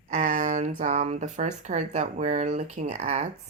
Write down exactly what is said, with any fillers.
And um, the first card that we're looking at